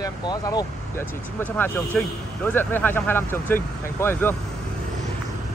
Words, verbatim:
Em có Zalo, địa chỉ chín mươi hai Trường Trinh, đối diện với hai trăm hai mươi lăm Trường Trinh, thành phố Hải Dương.